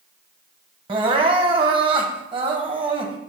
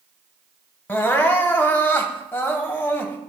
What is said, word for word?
(no speech)